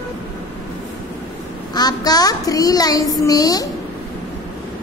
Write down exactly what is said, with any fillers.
आपका three lines में